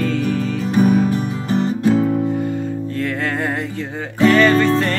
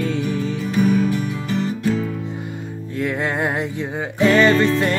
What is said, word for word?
Yeah, you're everything.